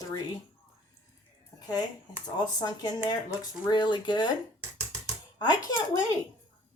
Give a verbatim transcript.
three. Okay, it's all sunk in there. It looks really good. I can't wait.